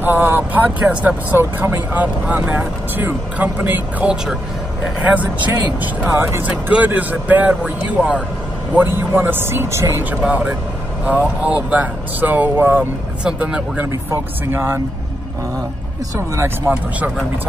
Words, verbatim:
uh, podcast episode coming up on that too. Company culture. Has it changed? Uh, is it good? Is it bad where you are? What do you want to see change about it? Uh, all of that. So um, it's something that we're going to be focusing on uh, I guess over the next month or so. We're going to be talking